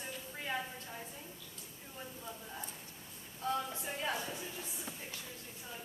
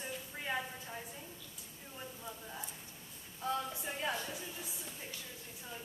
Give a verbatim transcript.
So free advertising. Who wouldn't love that? Um, so yeah, those are just some pictures we took.